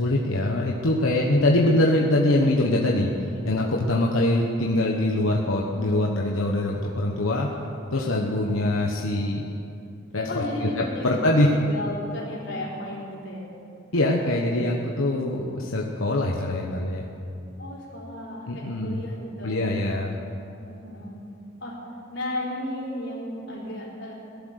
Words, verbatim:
Sulit ya, itu kayaknya tadi bener yang tadi yang di Jogja tadi, yang aku pertama kali tinggal di luar kot di luar dari jauh dari orang orang tua, terus lagunya si Red Oh Hot jadi Chili Pepper jadi tadi. sambil bukan yang kayak main gitu ya? Iya, kayak jadi aku tuh sekolah istilahnya ibaratnya. Oh sekolah, kayak kuliah Mhm, gitu? kuliah ya. Mhm. Oh, nah ini nih yang agak, eee